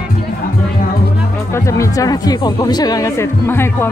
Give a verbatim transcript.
แล้วก็จะมีเจ้าหน้าที่ของกรมวิชาการเกษตรมาให้ความ